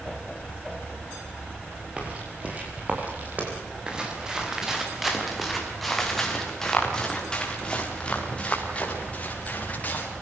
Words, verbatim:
(no speech)